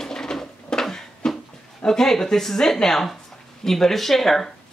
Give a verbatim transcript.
Okay, but this is it now. You better share.